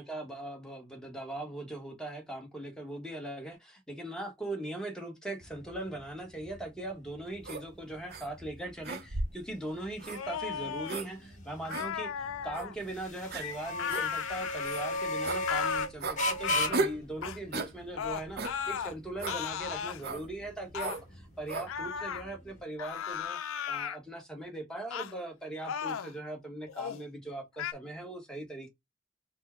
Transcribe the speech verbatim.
का ब ब ब द दबाव वो जो होता है काम को लेकर वो भी अलग है। लेकिन ना आपको नियमित रूप से एक संतुलन बनाना चाहिए ताकि आप दोनों ही चीज़ों को जो है साथ लेकर चलें क्योंकि दोनों ही चीज़ काफ़ी ज़रूरी हैं। मैं मानता हूँ कि काम के बिना जो है परिवार नहीं चल सकता और परिवार के बिना ना काम नहीं चल सकता। तो दोनों ही दोनों के बीच में जो वो है ना एक संतुलन बना के रखना ज़रूरी है ताकि आप पर्याप्त रूप से जो है अपने परिवार को जो है अ, अपना समय दे पाएँ और ब पर्याप्त रूप से जो है आप अपने काम में भी जो आपका समय है वो सही तरी